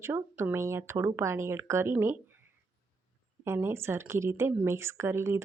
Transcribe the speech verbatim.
છો તો મેં અહીંયા થોડું પાણી એડ કરીને એને સરખી રીતે મિક્સ કરી લીધું.